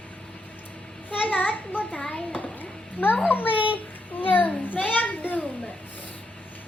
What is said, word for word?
แค่รสบุตรเหรอเมื่อคุณมีหนึ่งไม่อยากดื่ม